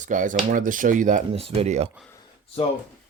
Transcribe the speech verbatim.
guys. I wanted to show you that in this video. So